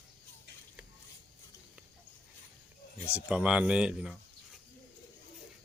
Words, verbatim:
สิประมาณนี้พี่น้อง